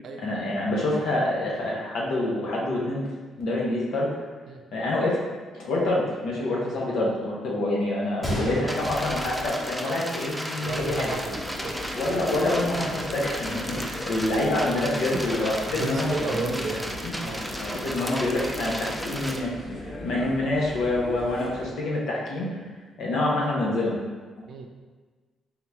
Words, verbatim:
أيوه. أنا يعني أنا باشوفها ف حد وحد واتنين في الدوري الإنجليزي طرد، أنا وقفت وقُلت طرد ماشي، وقُلت لصاحبي طرد، وقُلت هو يعني أنا ولقيت الحكم أصلًا حتى يعني ولا تسألني ولا أي حاجة، ولا ولا اللعيبة عندنا بجد ما يهمناش و و وأنا مش هاشتكي من التحكيم، نوعًا ما إحنا بنتظلم. إمم.